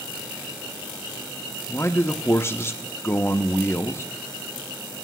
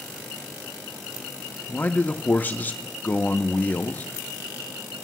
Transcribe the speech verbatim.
Why do the horses go on wheels?